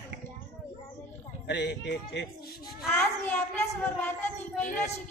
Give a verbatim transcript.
अरे आज मी आपल्यासमोर भारतातील पहिला